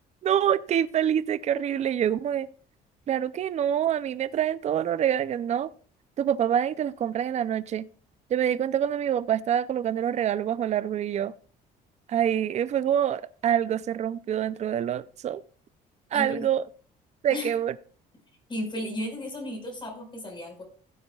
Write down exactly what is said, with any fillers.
No, qué infeliz, qué horrible. Y yo como de, claro que no, a mí me traen todos los regalos. Que no, tu papá va y te los compran en la noche. Yo me di cuenta cuando mi papá estaba colocando los regalos bajo el árbol y yo, ahí fue como algo se rompió dentro del oso, Infeliz. algo se quebró. Infeliz. Yo entendí esos niñitos sapos que salían.